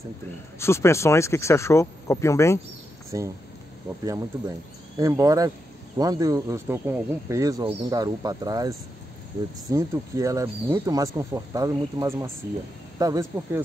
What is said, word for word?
cento e trinta. Suspensões, o que, que você achou? Copiam bem? Sim, copiam muito bem. Embora quando eu estou com algum peso, algum garupa atrás, eu sinto que ela é muito mais confortável e muito mais macia. Talvez porque